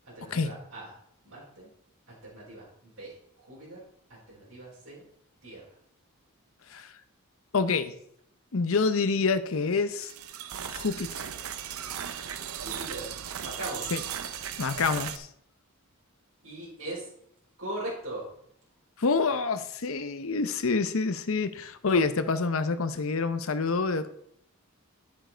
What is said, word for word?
Ok. Alternativa A, Marte. Alternativa B, Júpiter. Alternativa C, Tierra. Ok. Yo diría que es Júpiter. Júpiter, Sí, marcamos. marcamos. Y es correcto. ¡Oh, sí! Sí, sí, sí. Oye, este paso me hace conseguir un saludo de